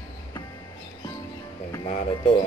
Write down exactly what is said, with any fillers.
Nah, ada tuh